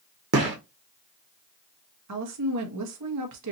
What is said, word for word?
Allison went whistling upstairs.